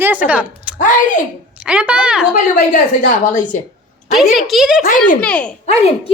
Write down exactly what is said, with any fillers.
দেশগা আরে আরে পা মোবাইল মোবাইল গেছে যা ভালোইছে কি কি দেখছেন আপনি আরে